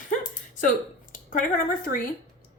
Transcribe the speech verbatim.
So credit card number three